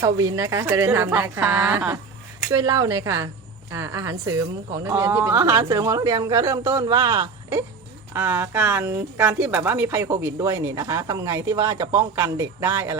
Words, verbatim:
ทวินนะคะเจริญธรรมนะคะช่วยเล่าหน่อยค่ะอาหารเสริมของนักเรียนที่เป็นอาหารเสริมของนักเรียนก็เริ่มต้นว่าเอ๊ะการการที่แบบว่ามีภัยโควิดด้วยนี่นะคะทำไงที่ว่าจะป้องกันเด็กได้อะไร